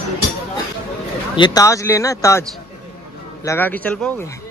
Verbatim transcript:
ये ताज लेना है, ताज लगा के चल पाओगे?